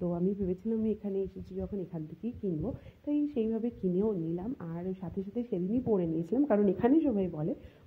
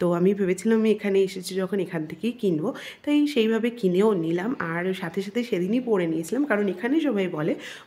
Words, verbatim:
তো আমি ভেবেছিলাম আমি এখানে এসেছি যখন এখান থেকেই কিনবো, তাই সেইভাবে কিনেও নিলাম। আর সাথে সাথে সেদিনই পরে নিয়েছিলাম, কারণ এখানে সবাই বলে